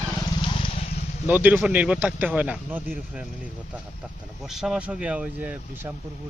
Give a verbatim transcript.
নদীর উপর নির্ভর থাকতে হয় না, নদীর উপরে নির্ভর থাকতে না। বর্ষা মাসও গিয়া ওই যে বিশামপুর